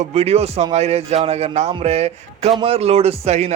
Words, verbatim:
video song I रहे जौन अगर नाम रहे कमर लोड सही ना